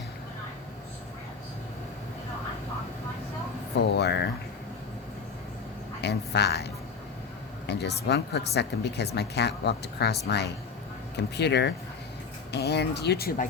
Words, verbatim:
four, and five. And just one quick second because my cat walked across my computer and YouTube. I